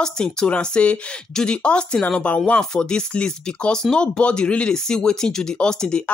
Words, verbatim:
Austin told am say Judy Austin na number one for this list because nobody really dey see wetin Judy Austin dey